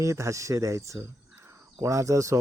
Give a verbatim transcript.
हास्य द्यायचं, कोणाचं